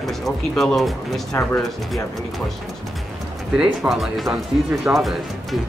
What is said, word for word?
Miz Okibello, Miz Tavares, if you have any questions. Today's spotlight is on Cesar Chavez, who